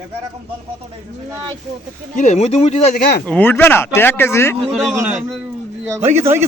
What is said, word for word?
কি রে মুই তো মুইটি যাইছে কেন উঠবে না এক কেজি হই গেছে হই গেছে